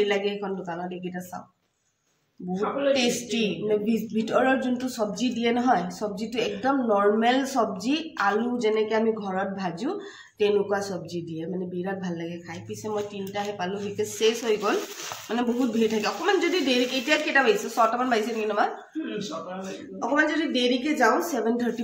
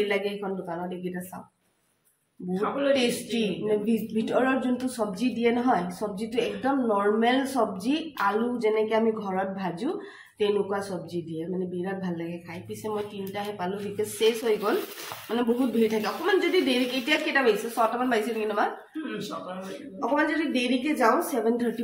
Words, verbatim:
লাগে এখন দোকানত এগিটা চাও বহুত টেস্টি ভিতৰৰ যোনটো সবজি দিয়ে নহয় সবজিটো একদম নরমাল সবজি আলু যেনেকে আমি ঘৰত ভাজু তেনুকা সবজি দিয়ে মানে বিৰাট ভাল লাগে খাই পিছে মই তিনটা হে পালো বিকজ শেষ হৈ গল মানে বহুত ভিৰ থাকে অকমান যদি দেৰি এতিয়া কেটা বাইছে ছটা মান বাইছে নেকি নমা ছটা মান বাইছে অকমান যদি দেৰিকে যাও seven thirty